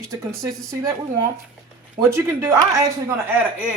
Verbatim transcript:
the consistency that we want. What you can do, I'm actually going to add an egg